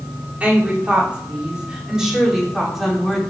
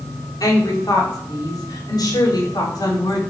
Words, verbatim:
Angry thoughts these, and surely thoughts unworthy